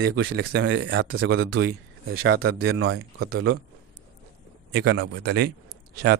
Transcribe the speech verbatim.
একুশে লিখছিলাম হাত আছে কত দুই, সাত আর দুই নয়, কত হলো একানব্বই। তাহলে সাত